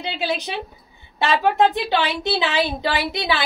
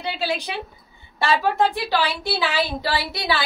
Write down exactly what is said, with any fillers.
এটার কালেকশন। তারপর থাকছে টোয়েন্টি নাইন টোয়েন্টি নাইন